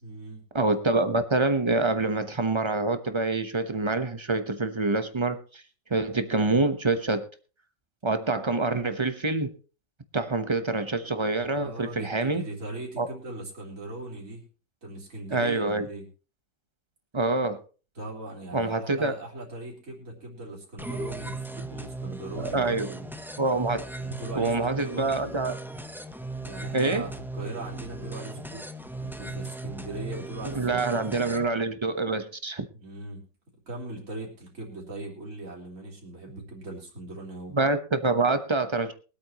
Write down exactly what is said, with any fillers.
أو الطبق مثلا قبل ما يتحمر هحط بقى إيه شوية الملح، شوية الفلفل الأسمر، شوية الكمون، شوية شطة، وأقطع كام قرن فلفل، أقطعهم كده ترانشات صغيرة، اه فلفل دي دي, حامي. دي طريقة أه. الكبدة الاسكندراني دي. انت من اسكندرية أيوه ولا أيوه. ايه؟ اه. طبعا وأقوم يعني احلى حطيتها. احلى طريقة كبدة الكبدة الاسكندراني والفول الاسكندراني. أيوه. وأقوم حاطط بيقولوا عليه وأقوم حاطط بقى سجق. قطع. يعني احنا في إيه؟ القاهرة عندنا بيقولوا عليه سجق، وفي اسكندرية بيقولوا عليه لا، إحنا سجق. عندنا بنقول عليه صدق بس. امم كمل طريقة الكبدة طيب، قول لي علماني عشان بحب الكبدة الاسكندراني اهو. بس فبقطع ترانشات